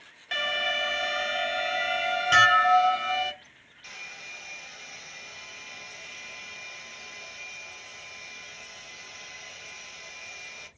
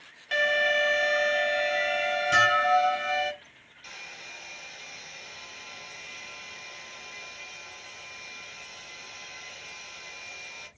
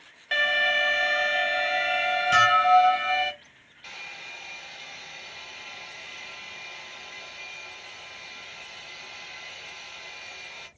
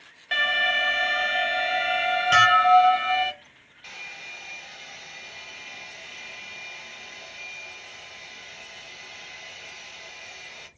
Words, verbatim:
(no speech)